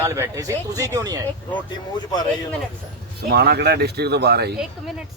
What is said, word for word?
ਨਾਲ ਬੈਠੇ ਸੀ, ਤੁਸੀਂ ਕਿਉਂ ਨਹੀਂ ਆਏ? ਰੋਟੀ ਮੂੰਹ ਚ ਪਾ ਰਹੇ ਹੋ। ਸਮਾਣਾ ਕਿਹੜਾ ਡਿਸਟ੍ਰਿਕਟ ਤੋਂ ਬਾਹਰ ਹੈ ਜੀ? ਇੱਕ ਮਿੰਟ